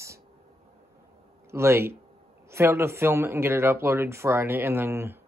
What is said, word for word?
weeks late. Failed to film it and get it uploaded Friday, and then